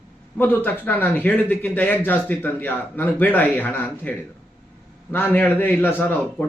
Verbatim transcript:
ಮಧು ತಕ್ಷಣ ನಾನು ಹೇಳಿದ್ದಕ್ಕಿಂತ ಯಾಕೆ ಜಾಸ್ತಿ ತಂದ್ಯಾ, ನನಗೆ ಬೇಡ ಈ ಹಣ ಅಂತ ಹೇಳಿದರು. ನಾನು ಹೇಳಿದೆ, ಇಲ್ಲ ಸರ್ ಅವ್ರು